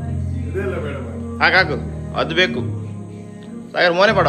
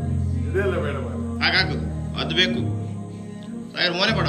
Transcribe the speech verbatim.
ಹಾಕಾಕು ಅದು ಬೇಕು ಸಾಗರ್ ಮೋನೆ ಪಡ